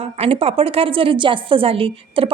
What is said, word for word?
आणि पापड खार जर जास्त झाली तर